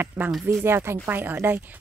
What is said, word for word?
bằng video Thanh quay ở đây.